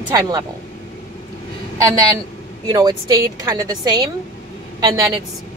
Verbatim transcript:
time level. And then, you know, it stayed kind of the same. And then it's